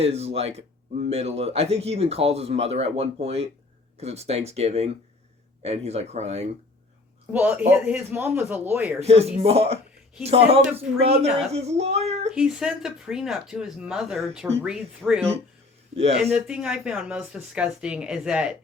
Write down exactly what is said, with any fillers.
is like middle of, I think he even calls his mother at one point because it's Thanksgiving and he's like crying. Well, his, oh. his mom was a lawyer. So his mom. He Tom's sent the prenup, mother is his lawyer. He sent the prenup to his mother to read through. Yes. And the thing I found most disgusting is that